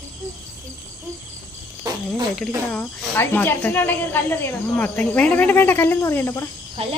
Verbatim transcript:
മത്തങ്ങ വേണ്ട വേണ്ട വേണ്ട കല്ലെന്ന് പറയണ്ട പോടാ.